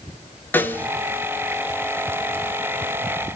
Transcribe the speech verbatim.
(no speech)